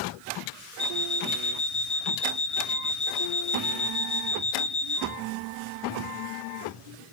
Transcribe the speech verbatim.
(no speech)